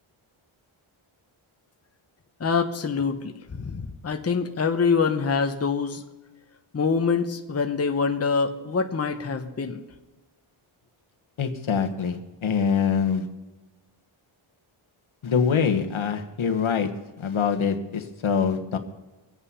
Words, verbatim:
Absolutely. I think everyone has those moments when they wonder what might have been. Exactly. And the way uh, he writes about it is so